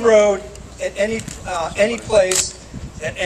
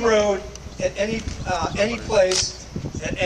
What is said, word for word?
road at any uh, any place.